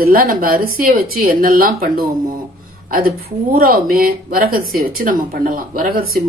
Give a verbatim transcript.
இதெல்லாம் நம்ம அரிசியை வச்சு என்னெல்லாம் பண்ணுவோமோ அது பூராவுமே வரகரிசியை வச்சு நம்ம பண்ணலாம். வரகரிசி